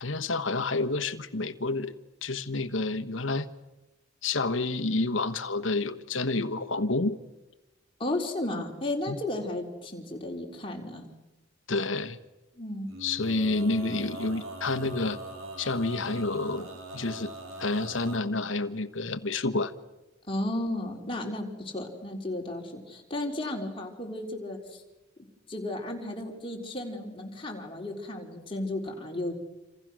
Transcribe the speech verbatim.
盘山山好像还有个是不是美国人？就是那个原来夏威夷王朝的有在那有个皇宫，哦，是吗？哎，那这个还挺值得一看的。对，嗯，所以那个有有它那个夏威夷还有就是盘山山呢，那还有那个美术馆。哦，那那不错，那这个倒是。但是这样的话，会不会这个这个安排的这一天能能看完吗？又看我们珍珠港啊，又